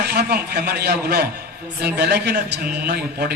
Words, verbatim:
하방 패마리아구로 생 벨레키는 청문의 보리